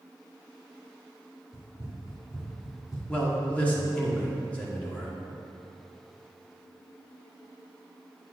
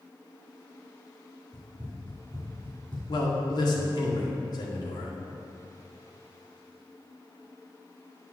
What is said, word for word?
Well, listen anyway, said Medora.